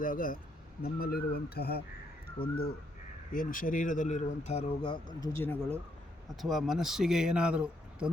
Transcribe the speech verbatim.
ಆದಾಗ ನಮ್ಮಲ್ಲಿರುವಂತಹ ಒಂದು ಏನು ಶರೀರದಲ್ಲಿರುವಂಥ ರೋಗ ರುಜಿನಗಳು ಅಥವಾ ಮನಸ್ಸಿಗೆ ಏನಾದರೂ